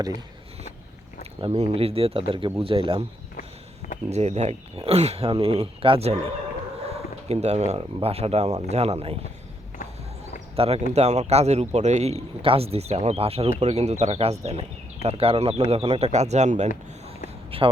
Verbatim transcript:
আমি ইংলিশ দিয়ে তাদেরকে বুঝাইলাম যে দেখ আমি কাজ জানি কিন্তু আমার ভাষাটা আমার জানা নাই। তারা কিন্তু আমার কাজের উপরেই কাজ দিচ্ছে, আমার ভাষার উপরে কিন্তু তারা কাজ দেয় নাই। তার কারণ আপনি যখন একটা কাজ জানবেন